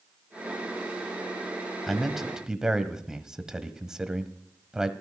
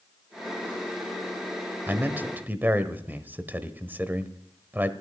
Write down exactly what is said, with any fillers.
"I meant to be buried with me," said Teddy, considering, "but I